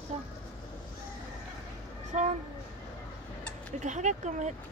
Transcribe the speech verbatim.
손. 손. 이렇게 하게끔 해.